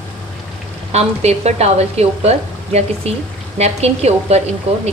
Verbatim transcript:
हम paper towel के ऊपर या किसी नैपकिन के ऊपर इनको